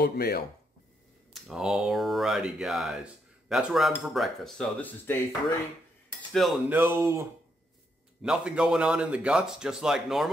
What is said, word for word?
Oatmeal. Alrighty, guys. That's what we're having for breakfast. So this is day three. Still no, nothing going on in the guts, just like normal.